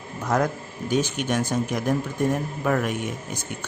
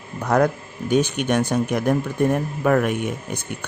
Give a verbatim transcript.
भारत देश की जनसंख्या दिन प्रतिदिन बढ़ रही है। इसकी